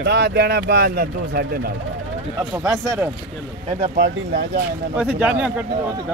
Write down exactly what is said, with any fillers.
ਦਾ ਦੇਣਾ ਬਾਅਦ ਨਾ ਤੂੰ ਸਾਡੇ ਨਾਲ ਆ ਪ੍ਰੋਫੈਸਰ ਕਹਿੰਦਾ ਪਾਰਟੀ ਲੈ ਜਾ ਇਹਨਾਂ ਨੂੰ ਅਸੀਂ ਜਾਣਿਆ ਕੱਢੀ